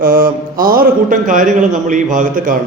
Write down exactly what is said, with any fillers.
ആറ് കൂട്ടം കാര്യങ്ങൾ നമ്മൾ ഈ ഭാഗത്ത് കാണുന്നു.